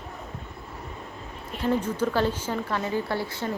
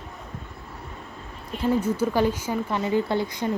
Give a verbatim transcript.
এখানে জুতোর collection, কানেরের collection